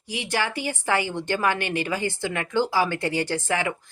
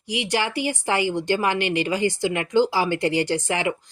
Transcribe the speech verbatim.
ఈ జాతీయ స్థాయి ఉద్యమాన్ని నిర్వహిస్తున్నట్లు ఆమె తెలియజేశారు.